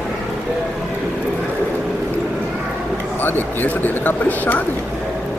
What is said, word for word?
Olha, o queijo dele é caprichado, hein?